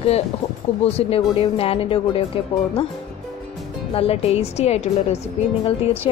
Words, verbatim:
കുബൂസിൻ്റെ കൂടെയും നാനിൻ്റെ കൂടെയൊക്കെ പോകുന്ന നല്ല ടേസ്റ്റി ആയിട്ടുള്ള റെസിപ്പി. നിങ്ങൾ തീർച്ചയായും